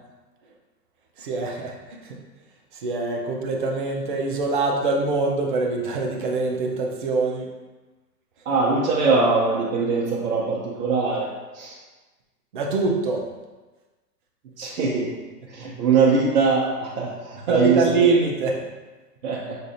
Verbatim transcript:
si è, si è completamente isolato dal mondo per evitare di cadere in tentazioni. Ah, lui c'aveva una dipendenza però particolare. Da tutto. Sì, una vita... Una vita al limite.